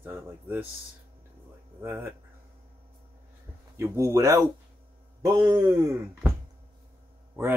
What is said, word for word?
done it like this, do it like that. You woo it out. Boom.